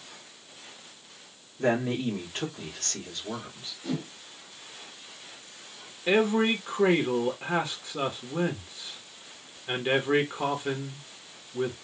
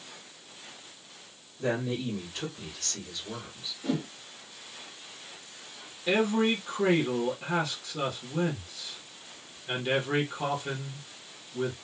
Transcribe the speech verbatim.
Then Naimi took me to see his worms. Every cradle asks us whence, and every coffin with